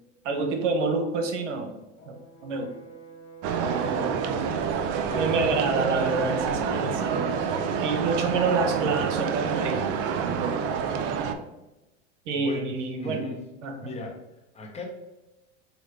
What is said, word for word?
Algún tipo de molusco así, no, no, no me gusta. No me agrada la verdad esa salsa. Y mucho menos la, la sopa de marisco. Y, Bueno, y bueno, ah, mira, acá